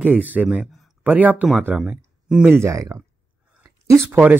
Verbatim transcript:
के हिस्से में पर्याप्त मात्रा में मिल जाएगा। इस फॉरेस्ट